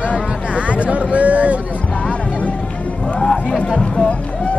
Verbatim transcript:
Sim, está